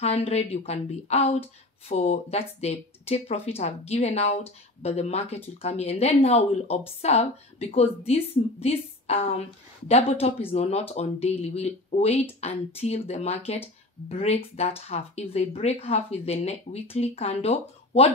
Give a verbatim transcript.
one hundred, you can be out for, that's the take profit I've given out, but the market will come here. And then now we'll observe, because this this um double top is not, not on daily. We'll wait until the market breaks that half. If they break half with the weekly candle, what